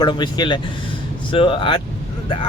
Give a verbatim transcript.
बड़ा मुश्किल है। सो आज